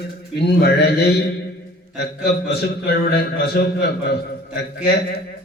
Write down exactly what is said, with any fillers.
பின்மழையை தக்க பசுக்களுடன் பசுக்கள் தக்க